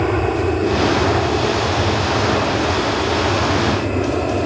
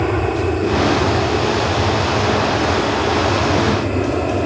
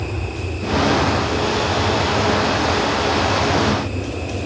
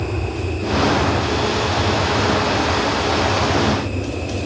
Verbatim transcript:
(no speech)